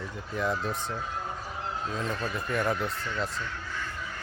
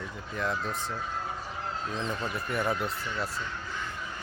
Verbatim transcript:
এই যে পেয়ারা ধরছে, বিভিন্ন পর্যায়ে পেয়ারা ধরছে গাছে।